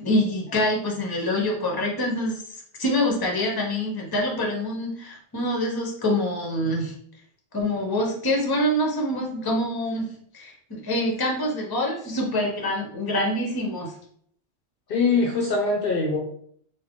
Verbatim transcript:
y cae, pues, en el hoyo correcto. Entonces, sí me gustaría también intentarlo, pero en un uno de esos como, mm, como bosques, bueno, no son bosques, como, eh, campos de golf súper gran grandísimos. Sí, justamente igual.